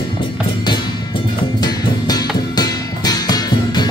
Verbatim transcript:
(no speech)